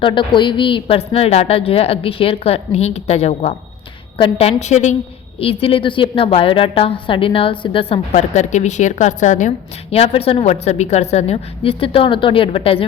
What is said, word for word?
ਤੁਹਾਡਾ ਕੋਈ ਵੀ personal data ਜੋ ਹੈ ਅੱਗੇ ਸ਼ੇਅਰ ਕਰ ਨਹੀਂ ਕੀਤਾ ਜਾਊਗਾ। ਕੰਟੈਂਟ ਸ਼ੇਅਰਿੰਗ, ਈਜ਼ੀਲੀ ਤੁਸੀਂ ਆਪਣਾ ਬਾਇਓ ਡਾਟਾ ਸਾਡੇ ਨਾਲ ਸਿੱਧਾ ਸੰਪਰਕ ਕਰਕੇ ਵੀ ਸ਼ੇਅਰ ਕਰ ਸਕਦੇ ਹੋ ਜਾਂ ਫਿਰ ਸਾਨੂੰ ਵਟਸਐਪ ਵੀ ਕਰ ਸਕਦੇ ਹੋ, ਜਿਸ 'ਤੇ ਤੁਹਾਨੂੰ ਤੁਹਾਡੀ ਐਡਵਰਟਾਈਜ਼ਮੈਂਟ